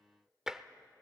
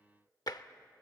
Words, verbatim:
(no speech)